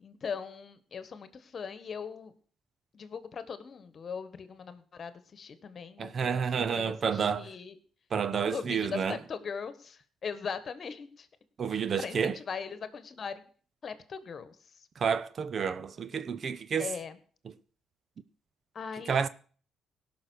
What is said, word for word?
Então, eu sou muito fã e eu divulgo pra todo mundo. Eu obrigo meu namorado a assistir também. Eu faço ele Pra dar, assistir para dar os o vídeo views, das né? Klepto Girls. Exatamente. O vídeo das Pra quê? incentivar eles a continuarem Klepto Girls. Klepto Girls. O que, o que, que, que, é- É. o que, Ai, que elas